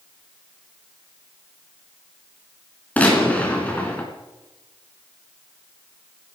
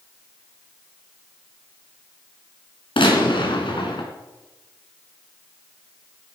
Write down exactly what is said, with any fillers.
(no speech)